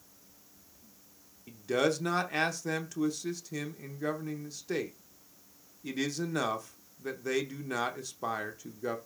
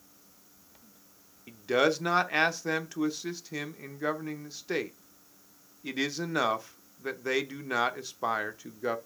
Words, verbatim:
He does not ask them to assist him in governing the state. It is enough that they do not aspire to